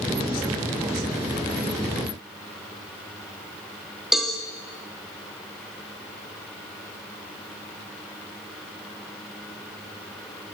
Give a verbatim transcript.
(no speech)